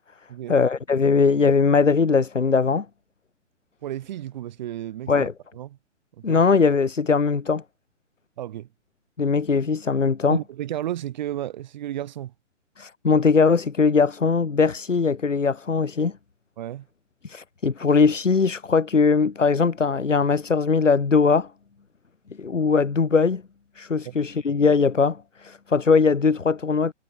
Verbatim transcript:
Ok. Euh, il y avait, il y avait Madrid la semaine d'avant. Pour les filles, du coup, parce que les mecs, c'était Ouais. avant. Ok. Non, non, il y avait, c'était en même temps. Ah, ok. Les mecs et les filles, c'est en même temps. Monte Carlo, c'est que, ma- c'est que les garçons. Monte-Carlo, c'est que les garçons. Bercy, il y a que les garçons aussi. Ouais. Et pour les filles, je crois que, par exemple, t'as un- il y a un Masters mille à Doha ou à Dubaï, chose que chez les gars, il n'y a pas. Enfin, tu vois, il y a deux, trois tournois